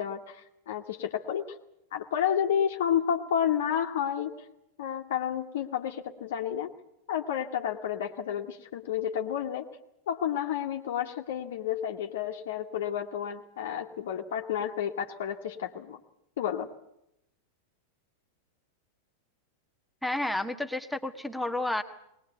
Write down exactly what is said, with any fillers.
দেওয়ার চেষ্টাটা করি। তারপরেও যদি সম্ভবপর না হয়, কারণ কি হবে সেটা তো জানি না, তারপরেরটা তারপরে দেখা যাবে। বিশেষ করে তুমি যেটা বললে, তখন না হয় আমি তোমার সাথে এই বিজনেস আইডিয়াটা শেয়ার করে বা তোমার কি বলে পার্টনার হয়ে কাজ করার চেষ্টা করব। কি বলো? হ্যাঁ হ্যাঁ, আমি তো চেষ্টা করছি, ধরো